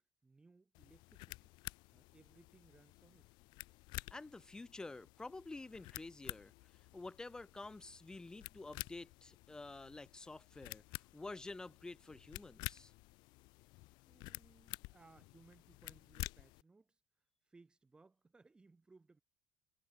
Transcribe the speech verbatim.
new electricity. Uh, everything runs on it. And the future, probably even crazier. Whatever comes, we'll need to update, uh, like software, version upgrade for humans. Mm, uh, Human 2.0 patch notes, fixed bug, improved.